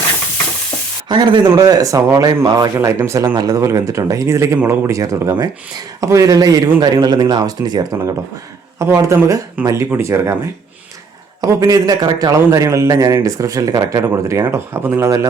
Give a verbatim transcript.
അങ്ങനത്തെ നമ്മുടെ സവാളയും ബാക്കിയുള്ള ഐറ്റംസ് എല്ലാം നല്ലതുപോലെ വെന്തിട്ടുണ്ട്. ഇനി ഇതിലേക്ക് മുളക് പൊടി ചേർത്ത് കൊടുക്കാമേ. അപ്പോൾ ഇതിലെല്ലാം എരിവും കാര്യങ്ങളെല്ലാം നിങ്ങൾ ആവശ്യത്തിന് ചേർത്തോണം കേട്ടോ. അപ്പോൾ അടുത്ത് നമുക്ക് മല്ലിപ്പൊടി ചേർക്കാമേ. അപ്പോൾ പിന്നെ ഇതിൻ്റെ കറക്റ്റ് അളവും കാര്യങ്ങളെല്ലാം ഞാൻ ഡിസ്ക്രിപ്ഷനിൽ കറക്റ്റായിട്ട് കൊടുത്തിരിക്കാം കേട്ടോ. അപ്പോൾ നിങ്ങളതെല്ലാം